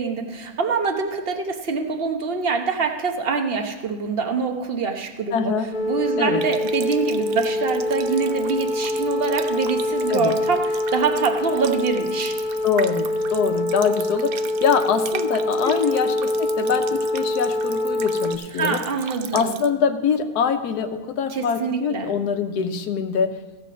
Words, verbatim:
Ama anladığım kadarıyla senin bulunduğun yerde herkes aynı yaş grubunda, anaokul yaş Hı grubu. hı. Bu yüzden Evet. de dediğin gibi başlarda yine de bir yetişkin olarak velisiz bir Evet. ortam daha tatlı olabilirmiş. Doğru, doğru. Daha güzel olur. Ya, aslında a aynı yaş desek de ben üç beş yaş grubuyla çalışıyorum. Ha, anladım. Aslında bir ay bile o kadar fark ediyor ki Kesinlikle. onların gelişiminde.